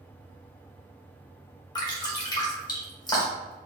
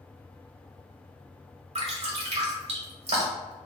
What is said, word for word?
(no speech)